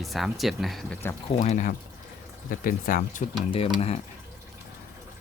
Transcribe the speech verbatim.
สามเจ็ดนะเดี๋ยวจับคู่ให้นะครับจะเป็นสามชุดเหมือนเดิมนะฮะ